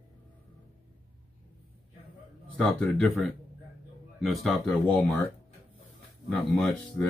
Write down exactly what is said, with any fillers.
Stopped at a different, no, stopped at a Walmart. Not much there.